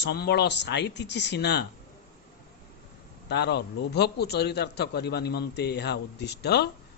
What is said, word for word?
ସମ୍ବଳ ସାଇତିଛି ସିନା ତାର ଲୋଭକୁ ଚରିତାର୍ଥ କରିବା ନିମନ୍ତେ ଏହା ଉଦ୍ଦିଷ୍ଟ